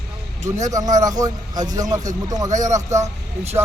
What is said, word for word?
Cumhuriyet ana rakon, hacıyanlar hizmeton aga yarakta.